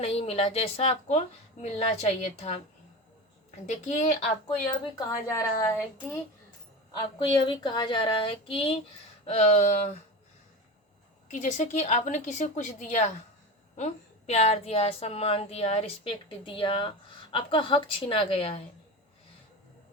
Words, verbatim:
नहीं मिला जैसा आपको मिलना चाहिए था। देखिए आपको यह भी कहा जा रहा है कि आपको यह भी कहा जा रहा है कि आ, कि जैसे कि आपने किसी को कुछ दिया, हुँ? प्यार दिया, सम्मान दिया, रिस्पेक्ट दिया, आपका हक छीना गया है।